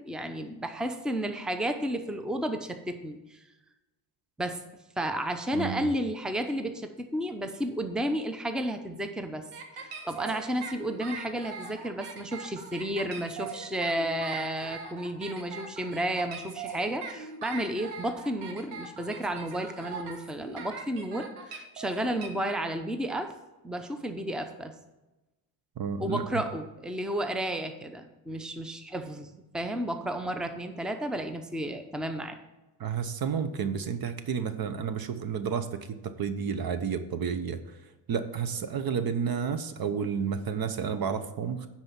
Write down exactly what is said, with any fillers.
يعني باحس إن الحاجات اللي في الأوضة بتشتتني. بس، فعشان إمم. أقلل الحاجات اللي بتشتتني، باسيب قدامي الحاجة اللي هتتذاكر بس. طب أنا عشان أسيب قدامي الحاجة اللي هتتذاكر بس، ما أشوفش السرير، ما أشوفش كوميدينو، ما أشوفش مراية، ما أشوفش حاجة، باعمل إيه؟ باطفي النور، مش باذاكر على الموبايل كمان والنور شغال، لأ باطفي النور، مشغّلة الموبايل على الPDF، باشوف الPDF بس. آه، لأ وباقرأه، اللي هو قراية كده، مش مش حفظ، فاهم؟ باقرأه مرة، اتنين، تلاتة بالاقي نفسي تمام معاه. هسه ممكن، بس انت حكيتي لي مثلا، انا بشوف انه دراستك هي التقليديه العاديه الطبيعيه. لا، هسه اغلب الناس او ال- مثلا الناس اللي انا بعرفهم